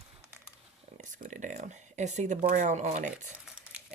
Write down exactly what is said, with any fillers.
Let me scoot it down and see the brown on it.